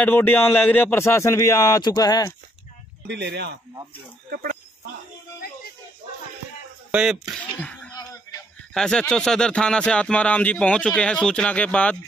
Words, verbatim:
Body आने लग रही है, प्रशासन भी आ चुका है। ले रहे हैं एस एच ओ सदर थाना से आत्माराम जी पहुंच चुके हैं सूचना के बाद।